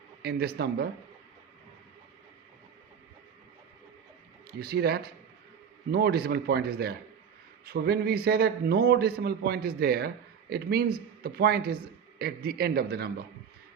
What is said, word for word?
in this number. You see that no decimal point is there. So when we say that no decimal point is there, it means the point is at the end of the number.